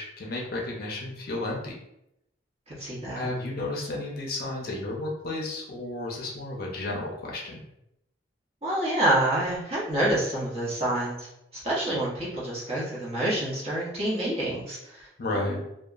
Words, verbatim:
can make recognition feel empty. Could see that. Have you noticed any of these signs at your workplace, or is this more of a general question? Well, yeah, I have noticed some of those signs, especially when people just go through the motions during team meetings. Right.